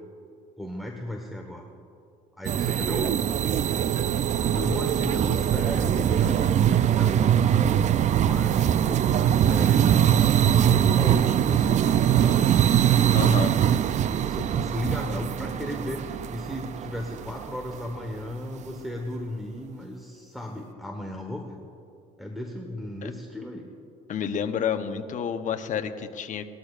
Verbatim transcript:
Como é que vai ser agora? Aí você para querer ver que se tivesse quatro horas da manhã você ia dormir, mas sabe, amanhã eu vou ver. É desse, desse estilo aí. Me lembra muito uma série que tinha